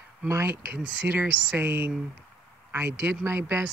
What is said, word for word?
might consider saying, I did my best